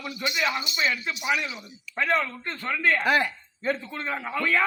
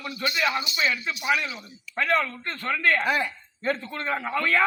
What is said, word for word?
அப்படின்னு சொல்லி அகப்பை எடுத்து பானையில் வருது பெரியவளை விட்டு சுரண்டி எடுத்து கொடுக்குறாங்க. அவங்க